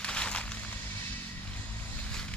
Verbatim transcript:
(no speech)